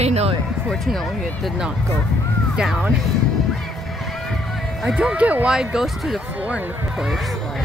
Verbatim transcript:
No, fortunately it did not go down. I don't get why it goes to the floor in the place.